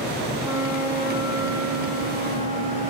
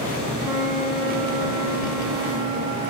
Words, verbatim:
(no speech)